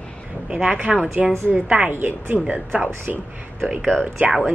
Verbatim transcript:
给大家看，我今天是戴眼镜的造型，对，一个假纹